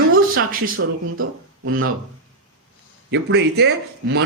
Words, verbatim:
నువ్వు సాక్షి స్వరూపంతో ఉన్నావు. ఎప్పుడైతే